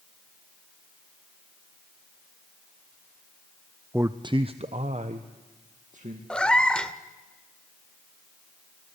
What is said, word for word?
For teased eye, trim.